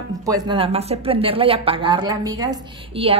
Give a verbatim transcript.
pues nada más sé prenderla y apagarla, amigas, y a